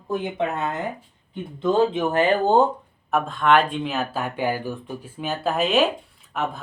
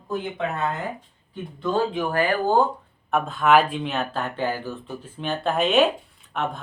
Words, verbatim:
को ये पढ़ा है कि दो जो है वो अभाज्य में आता है प्यारे दोस्तों। किस में आता है ये? अभाज्य